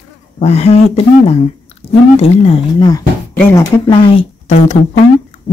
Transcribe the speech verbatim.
và hai tĩnh lặng. Nhắm tỷ lệ là đây là phép like từ thủ phấn